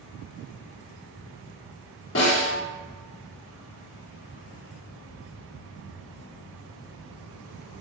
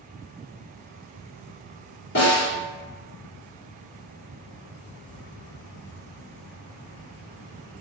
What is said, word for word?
(no speech)